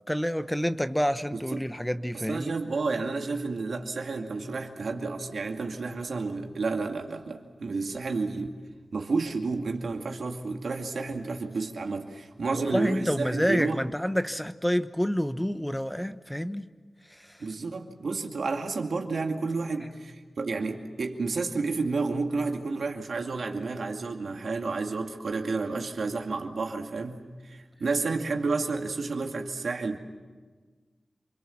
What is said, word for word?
كل- كلمتك بقى عشان بص، تقول لي الحاجات دي، بس انا فاهمني؟ شايف اه يعني انا شايف ان لا، الساحل انت مش رايح تهدي عصر، يعني انت مش رايح مثلا، لا لا لا لا لا، الساحل ما فيهوش هدوء، انت ما ينفعش تقعد في- انت رايح الساحل انت رايح تتبسط عامه، ومعظم اللي والله بيروح انت الساحل ومزاجك، ما انت بيروح. عندك الساحل الطيب كله هدوء وروقان، فاهمني؟ بالظبط، بص بتبقى على حسب برضه، يعني كل واحد يعني إيه- مسيستم ايه في دماغه، ممكن واحد يكون رايح مش عايز يوجع دماغ، عايز يقعد مع حاله، عايز يقعد في قريه كده ما يبقاش فيها زحمه على البحر، فاهم؟ ناس تانية تحب مثلا السوشيال لايف بتاعت الساحل،